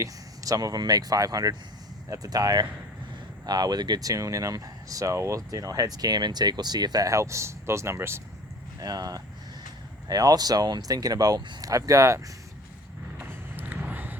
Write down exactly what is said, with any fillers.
Some of them make five hundred at the tire uh, with a good tune in them. So we'll, you know, heads cam intake, we'll see if that helps those numbers. Uh, I also am thinking about, I've got